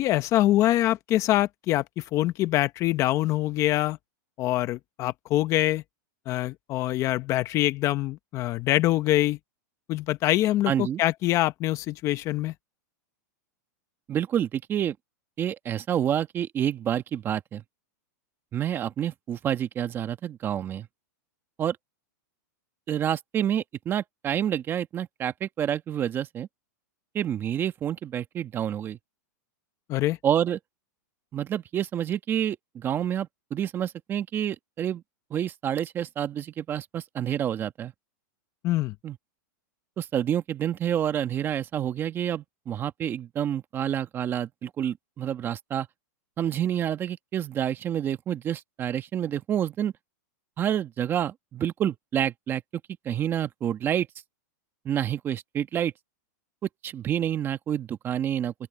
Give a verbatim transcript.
ये ऐसा हुआ है आपके साथ कि आपकी फ़ोन की बैटरी डाउन हो गया और आप खो गए, अ, और या बैटरी एकदम अ, डेड हो गई? कुछ बताइए हम लोग हाँ को जी, क्या किया आपने उस सिचुएशन में? बिल्कुल देखिए, ये ऐसा हुआ कि एक बार की बात है, मैं अपने फूफा जी के यहाँ जा रहा था गाँव में और रास्ते में इतना टाइम लग गया, इतना ट्रैफ़िक वगैरह की वजह से कि मेरे फ़ोन की बैटरी डाउन हो गई अरे! और मतलब ये समझिए कि गाँव में आप खुद ही समझ सकते हैं कि करीब वही साढ़े छह सात बजे के आस-पास अंधेरा हो जाता है। हुँ, हुँ, तो सर्दियों के दिन थे और अंधेरा ऐसा हो गया कि अब वहाँ पे एकदम काला-काला बिल्कुल मतलब रास्ता समझ ही नहीं आ रहा था कि किस डायरेक्शन में देखूँ, जिस डायरेक्शन में देखूँ उस दिन हर जगह बिल्कुल ब्लैक ब्लैक क्योंकि कहीं ना रोड लाइट्स, ना ही कोई स्ट्रीट लाइट्स, कुछ भी नहीं, ना कोई दुकानें, ना कुछ